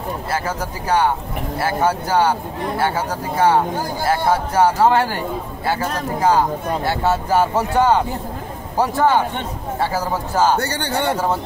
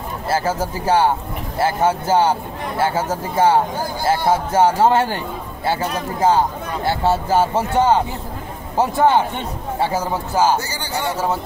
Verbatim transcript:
এক হাজার টাকা এক হাজার এক হাজার টাকা এক হাজার না ভাই এক হাজার টাকা এক হাজার পঞ্চাশ পঞ্চাশ এক হাজার পঞ্চাশ এক হাজার